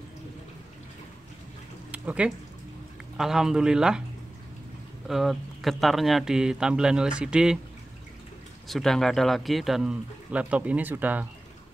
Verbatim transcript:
Oke, alhamdulillah eh, getarnya di tampilan L C D sudah nggak ada lagi dan laptop ini sudah